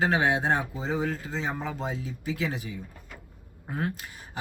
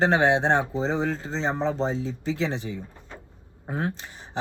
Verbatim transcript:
തന്നെ വേദന ആക്കുമല്ലോ, ഒരു നമ്മളെ വലിപ്പിക്കുക തന്നെ ചെയ്യും.